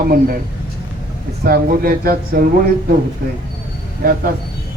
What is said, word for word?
मंडळ सांगोल्याच्या चळवळीत होतंय याचा